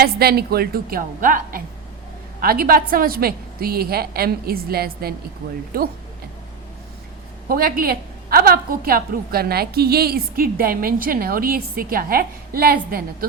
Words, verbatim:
Less than equal to क्या होगा N. आगे बात समझ में, तो ये है m is less than equal to n। हो गया क्लियर। अब आपको क्या प्रूव करना है कि ये इसकी डायमेंशन है और ये इससे क्या है लेस देन है। तो